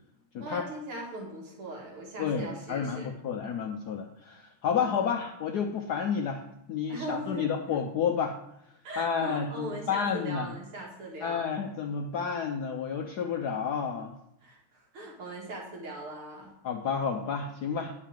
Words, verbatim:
就哇，它听起来很不错哎，我下次要对还是蛮不试一试。错的，还是蛮不错的。好吧，好吧，我就不烦你了，你享受你的火锅吧。哎，怎么我们下次聊，我办呢？们下次聊，哎，怎么办呢？我又吃不着。我们下次聊啦。好吧，好吧，行吧。